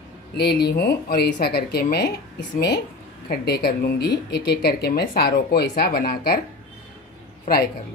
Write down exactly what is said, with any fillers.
ले ली हूँ और ऐसा करके मैं इसमें खड्डे कर लूँगी। एक एक करके मैं सारों को ऐसा बनाकर फ्राई कर लूँ।